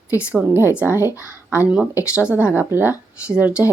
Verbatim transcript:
fix करून घ्यायचा आहे आणि मग एक्स्ट्राचा धागा आपल्याला शिजरच्या